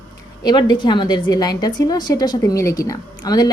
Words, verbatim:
এবার দেখি আমাদের যে লাইনটা ছিল সেটার সাথে মিলে কিনা। আমাদের